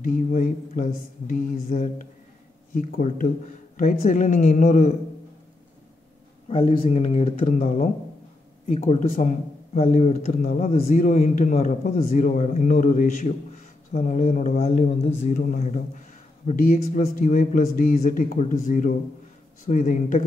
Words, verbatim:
dy plus dz equal to right side la neenga innoru values inga neenga eduthirundhalum equal to some value எடுத்திருந்தாலும் அது zero into ன்னு வரப்ப அது zero ஆயிடும் இன்னொரு ratio so அதனால என்னோட வேல்யூ வந்து zero ன்னு ஆயிடும் அப்ப dx plus dy plus dz equal to zero so இதை இன்டகிரேட்